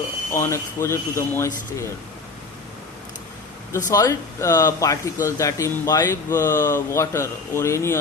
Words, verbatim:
on exposure to the moist air. The solid uh, particles that imbibe uh, water or any